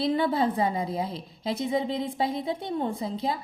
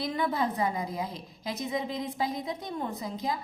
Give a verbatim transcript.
तीन न भाग जाणारी आहे. याची जर बेरीज पाहिली तर ती मूळ संख्या